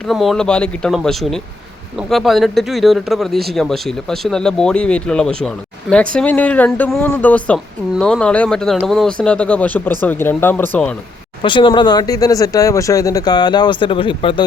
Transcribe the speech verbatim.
ലിറ്ററിന് മുകളിൽ പാല് കിട്ടണം പശുവിന്. നമുക്ക് പതിനെട്ട് ടു ഇരുപത് ലിറ്റർ പ്രതീക്ഷിക്കാം പശുവിൽ. പശു നല്ല ബോഡി വെയിറ്റിലുള്ള പശുവാണ്. മാക്സിമം ഇനി ഒരു രണ്ട് മൂന്ന് ദിവസം, ഇന്നോ നാളെയോ മറ്റോ രണ്ട് മൂന്ന് ദിവസത്തിനകത്തൊക്കെ പശു പ്രസവിക്കും. രണ്ടാം പ്രസവമാണ്. പക്ഷേ നമ്മുടെ നാട്ടിൽ തന്നെ സെറ്റായ പശു, ഇതിൻ്റെ കാലാവസ്ഥയുടെ പക്ഷേ ഇപ്പോഴത്തെ